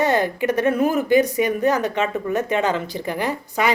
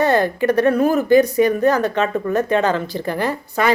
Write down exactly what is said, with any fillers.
கிட்டத்தட்ட நூறு பேர் சேர்ந்து அந்த காட்டுக்குள்ளே தேட ஆரம்பிச்சிருக்காங்க. சாய்